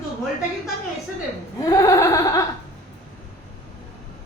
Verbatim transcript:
ভোলটা কিন্তু আমি এসে দেব।